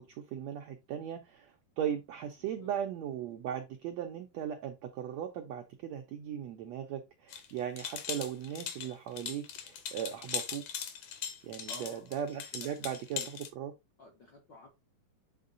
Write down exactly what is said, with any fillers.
وتشوف المنح التانية. طيب حسيت بقى إنه بعد كده إن أنت لأ، أنت قراراتك بعد كده هتيجي من دماغك، يعني حتى لو الناس اللي حواليك آآ أحبطوك، يعني ده اه ده بقى خلّاك بعد كده تاخد القرار؟ اه ده خدته